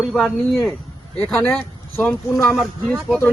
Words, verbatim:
পরিবার নিয়ে এখানে সম্পূর্ণ আমার জিনিসপত্র